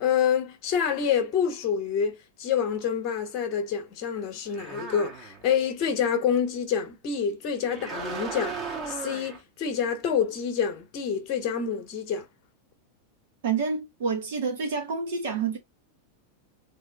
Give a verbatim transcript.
呃，下列不属于鸡王争霸赛的奖项的是哪一个？A. 最佳公鸡奖 B. 最佳打赢奖 C. 最佳斗鸡奖 D. 最佳母鸡奖。反正我记得最佳公鸡奖和最